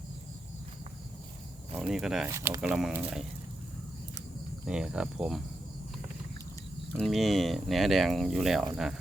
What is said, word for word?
เอานี่ก็ได้เอากระมังใหญ่นี่ครับผมมันมีแหนแดงอยู่แล้วนะ